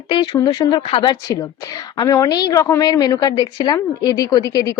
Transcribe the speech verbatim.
সুন্দর সুন্দর খাবার ছিল। আমি অনেক রকমের মেনু কার্ড দেখছিলাম, এদিক ওদিক এদিক